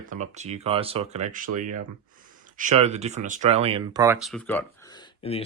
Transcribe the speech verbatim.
them up to you guys so I can actually um, show the different Australian products we've got